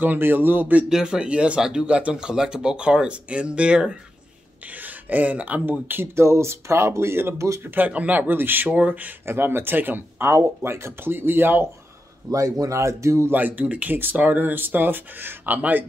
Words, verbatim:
going to be a little bit different. Yes, I do got them collectible cards in there. And I'm going to keep those probably in a booster pack. I'm not really sure if I'm going to take them out, like completely out. Like when I do like do the Kickstarter and stuff, I might